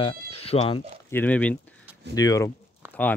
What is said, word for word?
Şu an yirmi bin diyorum.